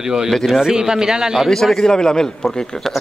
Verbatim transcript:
Veterinario. Sí, para mirar la lengua. A ver, se ve que tiene la Belamel, porque